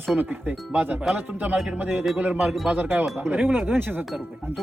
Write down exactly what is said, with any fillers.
सोनं पिकतंय बाजार. कालच तुमच्या मार्केटमध्ये रेग्युलर मार्केट बाजार काय होता? रेग्युलर दोनशे सत्तर रुपये.